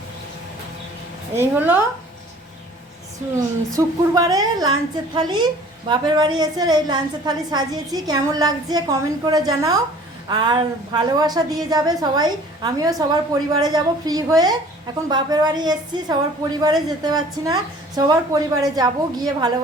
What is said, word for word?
এই হলো শুক্রবারে লাঞ্চের থালি। বাপের বাড়ি এসে এই লাঞ্চের থালি সাজিয়েছি। কেমন লাগছে কমেন্ট করে জানাও, আর ভালোবাসা দিয়ে যাবে সবাই। আমিও সবার পরিবারে যাব ফ্রি হয়ে। এখন বাপের বাড়ি এসেছি, সবার পরিবারে যেতে পারছি না, সবার পরিবারে যাব, গিয়ে ভালো